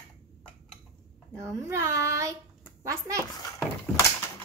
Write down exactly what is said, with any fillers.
Đúng rồi. What's next?